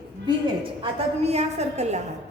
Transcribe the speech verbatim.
बी H. आता तुम्ही या सर्कलला आहात.